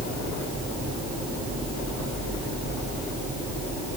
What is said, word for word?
(no speech)